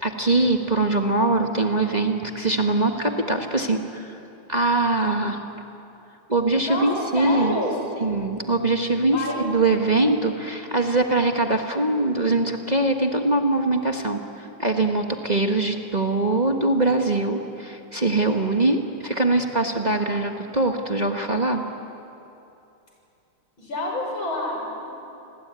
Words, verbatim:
Aqui, por onde eu moro, tem um evento que se chama Moto Capital. Tipo assim, a... o objetivo em si, sim, o objetivo em si do evento, às vezes é para arrecadar fundos e não sei o quê, tem toda uma movimentação. Aí vem motoqueiros de todo o Brasil, se reúne, fica no espaço da Granja do Torto, já ouviu falar? Já ouvi falar.